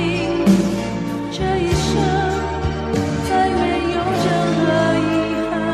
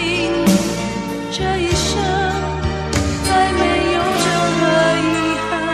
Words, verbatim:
这一生再没有任何遗憾。